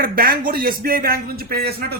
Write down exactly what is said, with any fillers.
bank కూడా SBI bank నుంచి pay చేసినట్టు